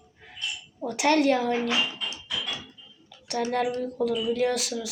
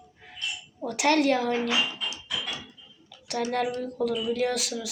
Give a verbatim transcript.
Otel ya hani. Oteller büyük olur biliyorsunuz.